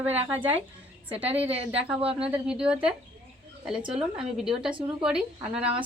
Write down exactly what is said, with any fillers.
কিভাবে রাখা যায় সেটারই দেখাবো আপনাদের ভিডিওতে। তাহলে চলুন আমি ভিডিওটা শুরু করি। আপনারা আমার